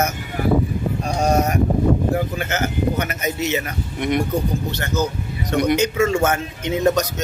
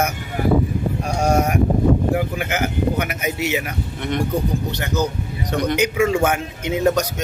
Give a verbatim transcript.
uh, doon ko nakakuha ng idea na mm-hmm. magkukumpos ako. So, mm-hmm. April first, inilabas ko